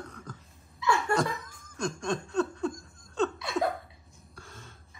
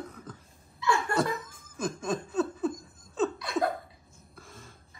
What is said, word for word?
(no speech)